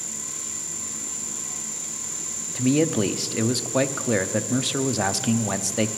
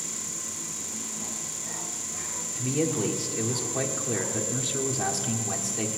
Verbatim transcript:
To me at least, it was quite clear that Mercer was asking whence they